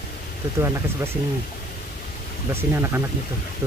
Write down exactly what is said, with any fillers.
Itu tuh anaknya sebelah sini. Sebelah sini anak-anak itu. Tuh.